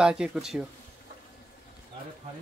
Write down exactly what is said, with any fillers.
ताकेको थियो।